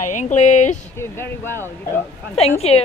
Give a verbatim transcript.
English. You're doing very well. You got fantastic. Thank you.